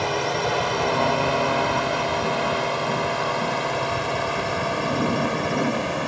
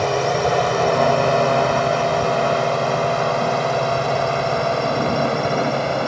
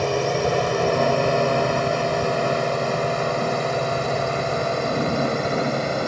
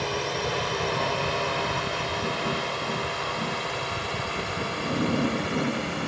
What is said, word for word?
(no speech)